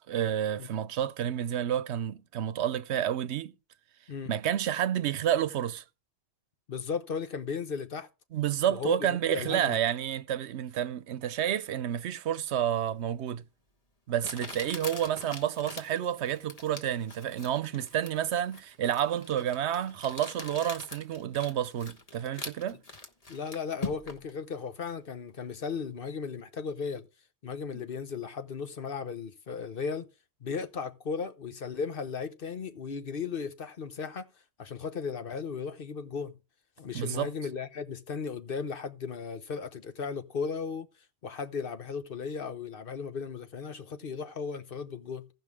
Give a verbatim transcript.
آه، في ماتشات كريم بنزيما اللي هو كان كان متألق فيها قوي دي، ما امم. كانش حد بيخلق له فرصة. بالظبط، هو اللي كان بينزل لتحت بالظبط، وهو هو اللي كان بيبدأ بيخلقها. الهجمة. يعني انت انت انت شايف ان مفيش فرصة موجودة، بس بتلاقيه هو مثلا بصه بصه حلوه فجات له الكوره تاني. انت فاهم ان هو مش مستني مثلا العبوا انتوا يا جماعه خلصوا اللي ورا مستنيكم قدامه باصولي. انت فاهم الفكره؟ لا لا لا، هو كان كده- غير كده، هو فعلا كان كان مثال المهاجم اللي محتاجه الريال. المهاجم اللي بينزل لحد نص ملعب الف- الريال، بيقطع الكرة ويسلمها للعيب تاني ويجري له يفتح له مساحة عشان خاطر يلعبها له ويروح يجيب الجون. مش المهاجم بالظبط. اللي قاعد مستني قدام لحد ما الفرقة تتقطع له الكرة و- وحد يلعبها له طولية او يلعبها له ما بين المدافعين عشان خاطر يروح هو انفراد بالجون.